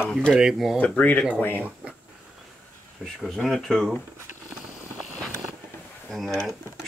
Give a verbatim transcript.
You got eight more. The breeder queen. So she goes in the tube, and then